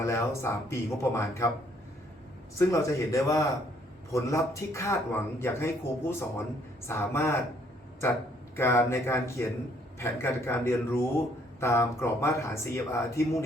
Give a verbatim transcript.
แล้วสามปีงบประมาณครับซึ่งเราจะเห็นได้ว่าผลลัพธ์ที่คาดหวังอยากให้ครูผู้สอนสามารถจัดการในการเขียนแผนการเรียนรู้ตามกรอบมาตรฐาน ซี เอฟ อาร์ ที่มุ่ง